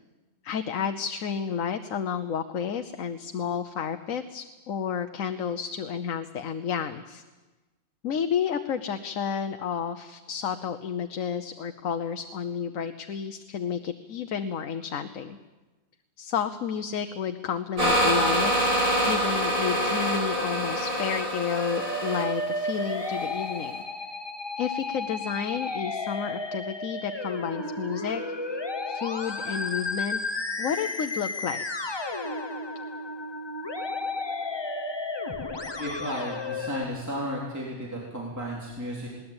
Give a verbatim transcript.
I'd add string lights along walkways and small fire pits or candles to enhance the ambience. Maybe a projection of subtle images or colors on nearby trees could make it even more enchanting. Soft music would complement the light, giving a dreamy, almost fairy tale like feeling to the evening. If we could design a summer activity that combines music, food, and movement, what it would look like. If I design a summer activity that combines music,